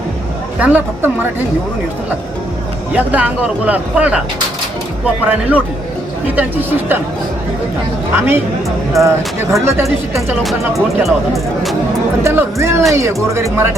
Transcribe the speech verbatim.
त्यांना फक्त मराठी निवडून येऊच लागतं. एकदा अंगावर गुलाल पडला की कोपराने लोटली ही त्यांची सिस्टम. आम्ही जे घडलं त्या दिवशी त्यांच्या लोकांना फोन केला होता, पण त्यांना वेळ नाही आहे गोरगरीब मराठी